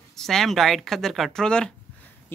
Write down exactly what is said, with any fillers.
Sam died Khadr ka Trother.